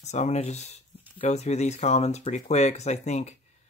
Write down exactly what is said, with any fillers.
So I'm going to just go through these comments pretty quick because I think